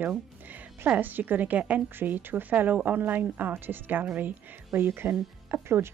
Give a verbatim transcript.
Plus, you're going to get entry to a fellow online artist gallery where you can upload